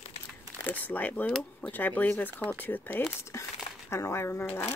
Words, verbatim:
this light blue, which I believe is called toothpaste. I don't know why I remember that.